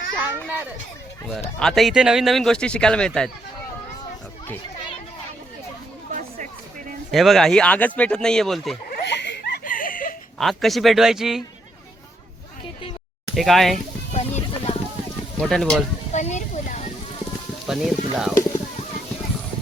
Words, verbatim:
सांगणारच. बरं, आता इथे नवीन नवीन गोष्टी शिकायला मिळतात. ओके, हे बघा ही आगच पेटत नाहीये बोलते. आग कशी पेटवायची? हे काय आहे? पनीर पुलाव. मोठ्याने बोल. पनीर पुलाव. पनीर पुलाव.